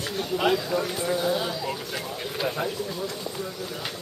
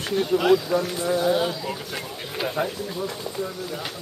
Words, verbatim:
Bewohnt dann äh,